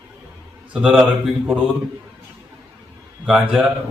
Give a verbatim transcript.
सदर आरोपींकडून गांजा